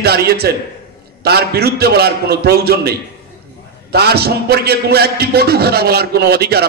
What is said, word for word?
দাঁড়িয়েছেন তার বিরুদ্ধে বলার কোনো প্রয়োজন নেই, তার সম্পর্কে কোনো একটি কটু কথা বলার কোনো অধিকার